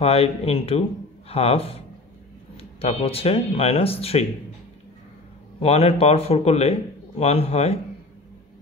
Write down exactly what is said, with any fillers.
Five into half, তারপর হচ্ছে minus three. ওয়ানের পাওয়ার ফোর করলে ওয়ান হয়,